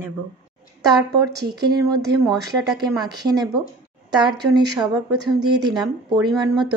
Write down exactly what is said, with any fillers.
নেব। তারপর চিকেনের মধ্যে মশলাটাকে মাখিয়ে নেব। তার জন্য সবার প্রথম দিয়ে দিলাম পরিমাণ মতো